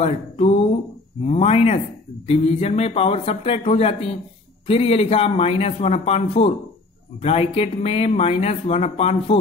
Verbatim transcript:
Power to minus division में power subtract हो जाती है। फिर ये लिखा minus one upon four, bracket में माइनस वन अपान फोर